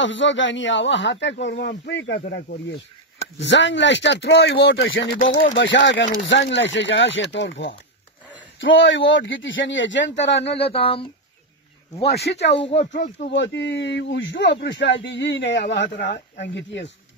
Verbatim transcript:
افزا گانی آوا حتی کرمان پی کتره کریش زنگ لشته تروی ووتشنی بغور بشاگنو زنگ لشته جگه شیطور کوا تروی ووت گیتیشنی اجنت را نلتام واشیچه اوگو چوک تو باتی وجدو پرشتال دی یینه آوا حتی را انگیتی است